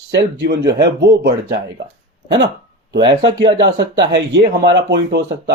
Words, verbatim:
Self जीवन जो है वो बढ़ जाएगा, है ना। तो ऐसा किया जा सकता है, ये हमारा पॉइंट हो सकता है।